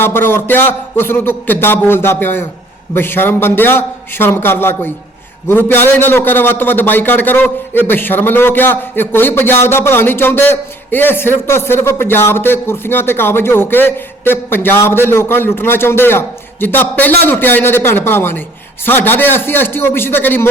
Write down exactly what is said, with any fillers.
ਬਰਾਬਰ ਔਰਤ ਆ ਉਸ ਨੂੰ ਤੂੰ ਕਿੱਦਾਂ ਬੋਲਦਾ ਪਿਆ ਆ? ਬੇਸ਼ਰਮ ਬੰਦਿਆ, ਸ਼ਰਮ ਕਰ ਲਾ ਕੋਈ। ਗੁਰੂ ਪਿਆਰੇ, ਇਹਨਾਂ ਲੋਕਾਂ ਦਾ ਵੱਧ ਤੋਂ ਵੱਧ ਬਾਈਕਾਟ ਕਰੋ। ਇਹ ਬੇਸ਼ਰਮ ਲੋਕ ਆ, ਇਹ ਕੋਈ ਪੰਜਾਬ ਦਾ ਭਲਾ ਨਹੀਂ ਚਾਹੁੰਦੇ। ਇਹ ਸਿਰਫ ਤੋਂ ਸਿਰਫ ਪੰਜਾਬ ਤੇ ਕੁਰਸੀਆਂ ਤੇ ਕਾਬਜ ਹੋ ਕੇ ਤੇ ਪੰਜਾਬ ਦੇ ਲੋਕਾਂ ਨੂੰ ਲੁੱਟਣਾ ਚਾਹੁੰਦੇ ਆ, ਜਿੱਦਾਂ ਪਹਿਲਾਂ ਲੁੱਟਿਆ ਇਹਨਾਂ ਦੇ ਭੈਣ ਭਰਾਵਾਂ ਨੇ। ਸਾਡਾ ਤੇ S C S T O B C ਦਾ ਕਦੀ